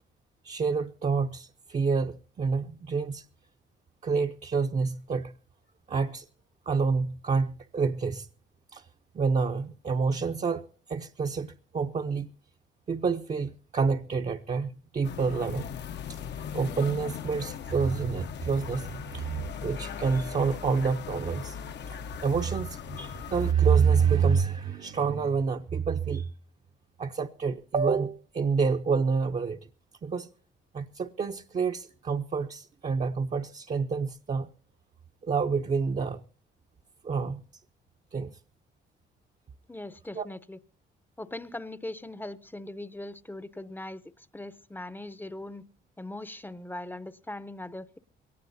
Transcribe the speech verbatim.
Shared thoughts, fear, and dreams create closeness that acts alone can't replace. When uh, emotions are expressed openly, people feel connected at a deeper level. Openness builds closeness, closeness which can solve all the problems. Emotional closeness becomes stronger when uh, people feel accepted even in their vulnerability. Because acceptance creates comforts and uh, comfort strengthens the love between the uh, things. Yes, definitely. Open communication helps individuals to recognize, express, manage their own emotion while understanding other